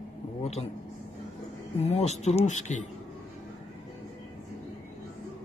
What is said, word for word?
Вот он, мост русский.